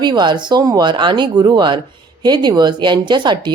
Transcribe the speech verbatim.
रविवार, सोमवार आणि गुरुवार हे दिवस यांच्यासाठी